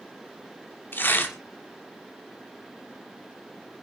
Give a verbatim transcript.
(no speech)